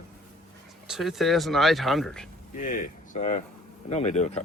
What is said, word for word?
two thousand eight hundred. Yeah, so I normally do a couple.